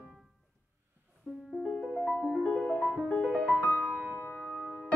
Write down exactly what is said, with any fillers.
(no speech)